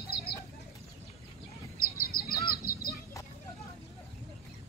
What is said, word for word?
(no speech)